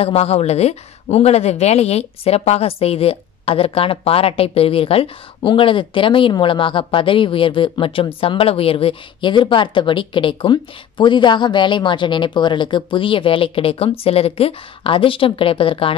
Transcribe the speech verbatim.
உள்ளது. உங்களது வேலையை சிறப்பாக செய்து அதற்கான பாராட்டை பெறுவீர்கள். உங்களது திறமையின் மூலமாக பதவி உயர்வு மற்றும் சம்பள உயர்வு எதிர்பார்த்தபடி கிடைக்கும். புதிதாக வேலை மாற்ற நினைப்பவர்களுக்கு புதிய வேலை கிடைக்கும். சிலருக்கு அதிர்ஷ்டம் கிடைப்பதற்கான